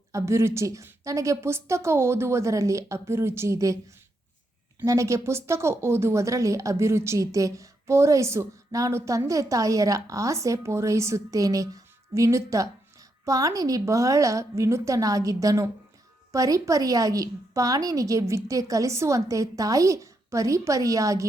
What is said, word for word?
ಅಭಿರುಚಿ. ನನಗೆ ಪುಸ್ತಕ ಓದುವುದರಲ್ಲಿ ಅಭಿರುಚಿ ಇದೆ ನನಗೆ ಪುಸ್ತಕ ಓದುವುದರಲ್ಲಿ ಅಭಿರುಚಿ ಇದೆ ಪೂರೈಸು. ನಾನು ತಂದೆ ತಾಯಿಯರ ಆಸೆ ಪೂರೈಸುತ್ತೇನೆ. ವಿನುತ. ಪಾಣಿನಿ ಬಹಳ ವಿನೂತನಾಗಿದ್ದನು. ಪರಿಪರಿಯಾಗಿ ಪಾಣಿನಿಗೆ ವಿದ್ಯೆ ಕಲಿಸುವಂತೆ ತಾಯಿ ಪರಿಪರಿಯಾಗಿ